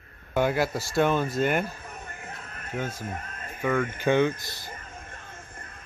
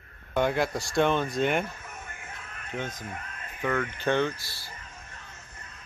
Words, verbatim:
I got the stones in, doing some third coats.